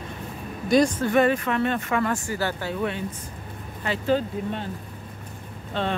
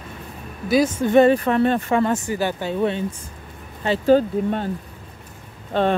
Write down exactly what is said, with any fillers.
This very pharmacy that I went, I told the man, uh,